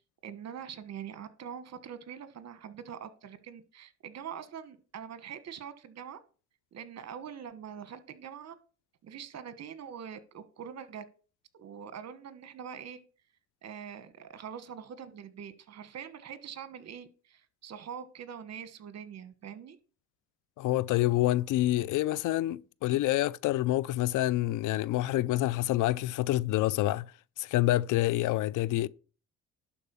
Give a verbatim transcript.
ان انا عشان يعني قعدت معاهم فتره طويله فانا حبيتها اكتر. لكن الجامعه اصلا انا ما لحقتش اقعد في الجامعه، لان اول لما دخلت الجامعه مفيش سنتين و- والكورونا جت وقالوا لنا ان احنا بقى ايه، آه خلاص هناخدها من البيت، فحرفيا ما لحقتش اعمل ايه صحاب كده وناس ودنيا، فاهمني؟ هو طيب هو انت ايه مثلا، قولي لي ايه اكتر موقف مثلا يعني محرج مثلا حصل معاكي في فترة الدراسة بقى، اذا كان بقى ابتدائي او اعدادي؟